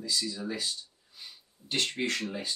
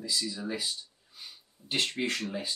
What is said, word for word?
This is a list, a distribution list